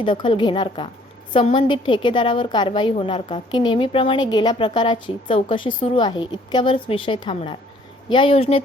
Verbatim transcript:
दखल घेणार का? संबंधित ठेकेदारावर कारवाई होणार का? की नेहमीप्रमाणे गेल्या प्रकाराची चौकशी सुरू आहे इतक्यावरच विषय थांबणार? या योजनेत